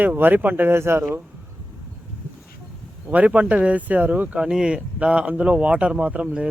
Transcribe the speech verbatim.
వరి పంట వేశారు వరి పంట వేశారు కానీ దా అందులో వాటర్ మాత్రం లేదు.